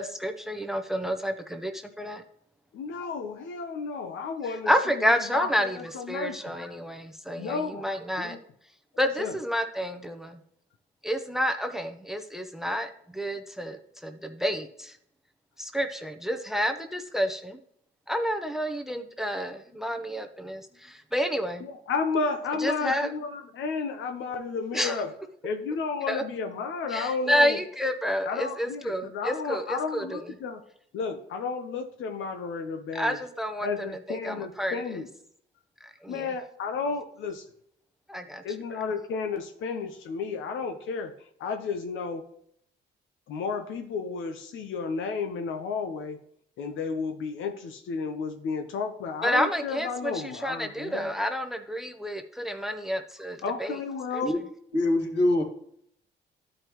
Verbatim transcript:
Scripture, you don't feel no type of conviction for that? No, hell no. I want. I forgot y'all not even spiritual anyway, so yeah, no. You might not. But this is my thing, Dula. It's not okay. It's it's not good to to debate Scripture. Just have the discussion. I know the hell you didn't uh, mod me up in this, but anyway, I'm uh, I'm just mod, have. And I modded the mirror. If you don't want to be a mod, I don't. No, know. You good, bro. It's it's cool. It's cool. It's cool, Dula. Look, I don't look to moderator badge. I just don't want them to think I'm a part of this. Man, yeah. I don't listen. I got you. It's not a can of spinach to me. I don't care. I just know more people will see your name in the hallway and they will be interested in what's being talked about. But I'm against what you're trying to do, though. I don't agree with putting money up to debate. Okay, well, yeah, what you doing?